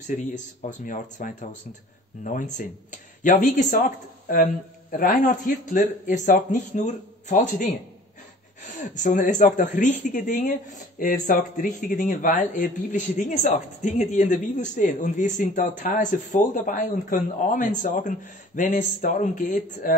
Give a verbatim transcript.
Serie ist aus dem Jahr zweitausendneunzehn. Ja, wie gesagt, ähm, Reinhard Hirtler, er sagt nicht nur falsche Dinge, sondern er sagt auch richtige Dinge. Er sagt richtige Dinge, weil er biblische Dinge sagt, Dinge, die in der Bibel stehen. Und wir sind da teilweise voll dabei und können Amen sagen, wenn es darum geht,